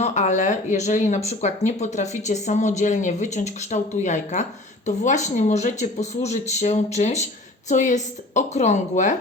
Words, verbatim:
No ale jeżeli na przykład nie potraficie samodzielnie wyciąć kształtu jajka, to właśnie możecie posłużyć się czymś, co jest okrągłe,